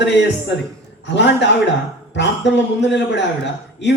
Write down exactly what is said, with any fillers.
చేస్తుంది. అలాంటి ఆవిడ ప్రాంతంలో ముందు నిలబడే ఆవిడ ఈ